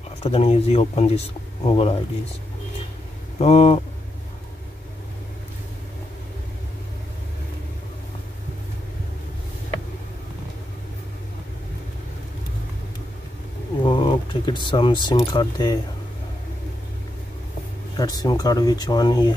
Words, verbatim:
After that, easy open this Google I Ds. Now you take it some SIM card there. That SIM card, which one he